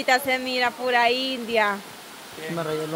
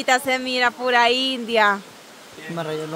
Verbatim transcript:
Se mira pura India.